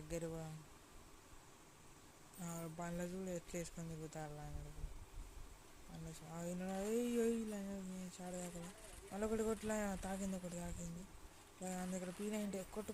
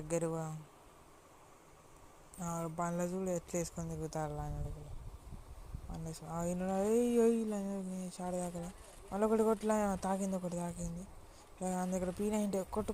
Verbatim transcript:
దగ్గర బండ్ల చూడు ఎట్లా వేసుకొని తిరుగుతారు లైన్ లైన్ చాడదాకా మళ్ళీ ఒకటి కొట్టి తాకింది ఒకటి తాకింది అందు ఇక్కడ పీ నైంటీ కొట్టు